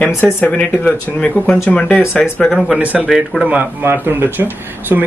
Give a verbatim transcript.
M size seven eighty లో వచ్చింది మీకు. కొంచెం అంటే సైజ్ ప్రకారం కొన్నిసార్లు రేట్ కూడా మారుతుండొచ్చు. సో